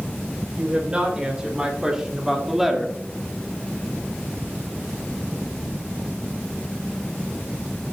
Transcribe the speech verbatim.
You have not answered my question about the letter.